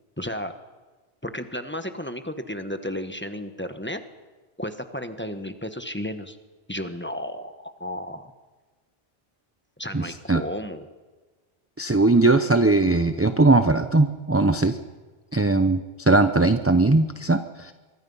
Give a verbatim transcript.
O sea, porque el plan más económico que tienen de televisión e internet cuesta cuarenta y un mil pesos chilenos. Y yo, no, o sea, no hay cómo. Según yo sale, es un poco más barato, o no sé, eh, serán treinta mil quizás,